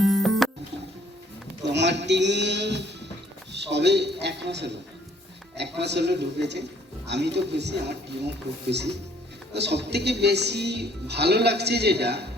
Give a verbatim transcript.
তো আমার টিম সবে এক মাস হলো এক মাস হলো ঢুকেছে। আমি তো খুশি, আমার টিমও খুব খুশি। তো সব থেকে বেশি ভালো লাগছে যেটা